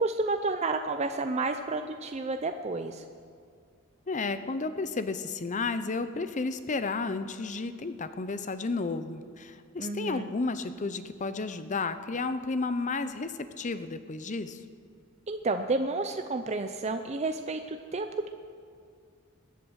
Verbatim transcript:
costuma tornar a conversa mais produtiva depois. É, quando eu percebo esses sinais, eu prefiro esperar antes de tentar conversar de novo. Mas tem Uhum. alguma atitude que pode ajudar a criar um clima mais receptivo depois disso? Então, demonstre compreensão e respeite o tempo